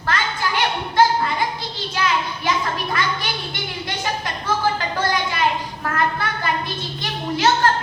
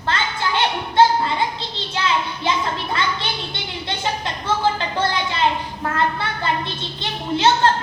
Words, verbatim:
बात चाहे उत्तर भारत की की जाए या संविधान के नीति निर्देशक तत्वों को टटोला जाए, महात्मा गांधी जी के मूल्यों का